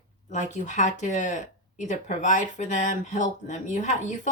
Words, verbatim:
like you had to either provide for them, help them. You had you felt